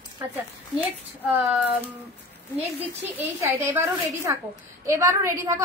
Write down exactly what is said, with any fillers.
আচ্ছা next next দিচ্ছি এই শাড়িটা। এবারও রেডি থাকো, এবারও রেডি থাকো।